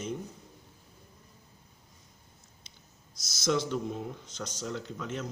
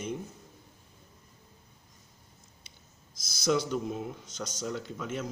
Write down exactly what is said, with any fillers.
Santos Dumont, essa cela que valia